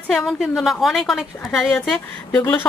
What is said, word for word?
এমন কিন্তু না, অনেক অনেক শাড়ি আছে যেগুলো